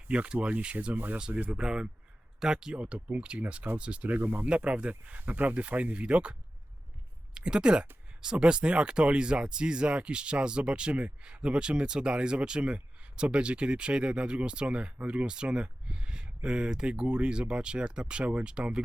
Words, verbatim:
i aktualnie siedzą, a ja sobie wybrałem taki oto punkcik na skałce, z którego mam naprawdę, naprawdę fajny widok. I to tyle z obecnej aktualizacji. Za jakiś czas zobaczymy, zobaczymy co dalej, zobaczymy co będzie, kiedy przejdę na drugą stronę, na drugą stronę tej góry i zobaczę, jak ta przełęcz tam wygląda.